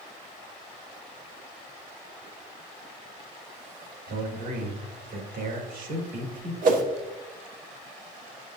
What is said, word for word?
You'll agree that there should be people